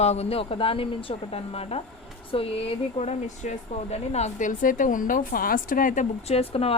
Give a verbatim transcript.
బాగుంది, ఒకదాని మించి ఒకటి అనమాట. సో ఏది కూడా మిస్ చేసుకోవద్దని. నాకు తెలిసి అయితే ఉండవు, ఫాస్ట్గా అయితే బుక్ చేసుకున్న